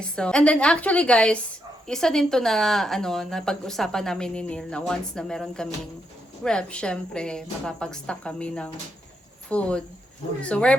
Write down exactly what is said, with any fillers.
So, and then actually guys, isa din to na ano, na pag-usapan namin ni Neil na once na meron kaming rep, syempre makapag-stock kami ng food. So we're